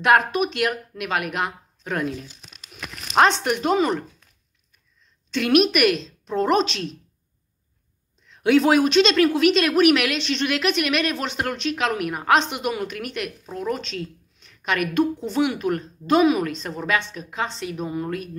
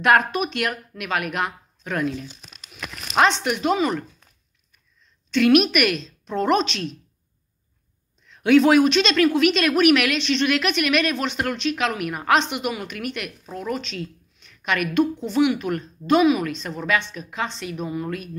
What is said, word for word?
dar tot El ne va lega rănile. Astăzi Domnul trimite prorocii. Îi voi ucide prin cuvintele gurii mele și judecățile mele vor străluci ca lumina. Astăzi Domnul trimite prorocii care duc cuvântul Domnului să vorbească casei Domnului,